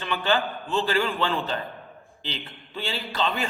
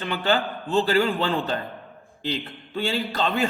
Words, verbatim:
चमकता वो करीबन वन होता है, एक। तो यानी कि काफी